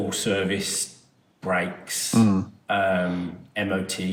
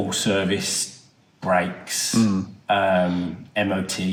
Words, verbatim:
full service brakes, mm. um, M O T